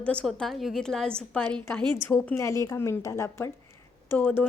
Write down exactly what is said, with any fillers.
तसं होता. युगीतला आज दुपारी काही झोप नाही आली एका मिनिटाला पण. तो दोन